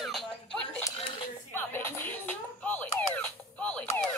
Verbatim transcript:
Push. Push. Pull it. Pull it. Pull it.